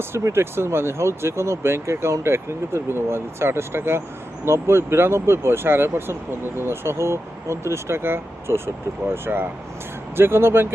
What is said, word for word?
স্ট্রিমিট exchange মানি house যে কোনো bank অ্যাকাউন্টে এক রিঙ্গিতের বিনিময়ে দিচ্ছে আঠাশ টাকা নব্বই বিরানব্বই পয়সা, আড়াই পার্সেন্ট পণ্য সহ উনত্রিশ টাকা চৌষট্টি পয়সা। যে কোনো ব্যাংকে